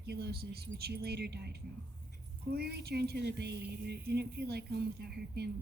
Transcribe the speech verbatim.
tuberculosis, which she later died from. Corey returned to the Bay, but it didn't feel like home without her family.